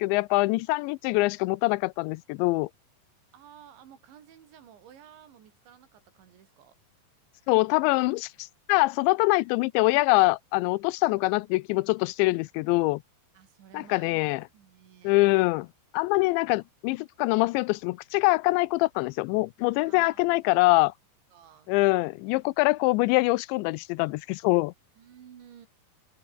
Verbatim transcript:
けど、やっぱに、さんにちぐらいしか持たなかったんですけど、あーあ、もう完全にじゃあもう親も見つからなかった感じですか？そう、多分、もしかしたら育たないと見て親が、あの、落としたのかなっていう気もちょっとしてるんですけど、あ、それなんかもありますね、うね。ん。あんまね、なんか、水とか飲ませようとしても口が開かない子だったんですよ。もう、もう全然開けないから、あー、うん、横からこう無理やり押し込んだりしてたんですけど、うーん。